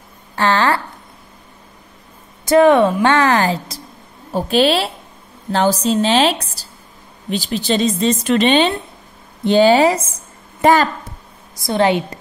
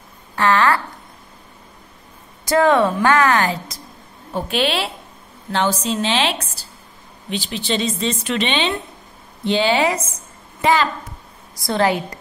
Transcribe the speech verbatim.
Automat. Okay. Now see next. Which picture is this, student? Yes. Tap. So write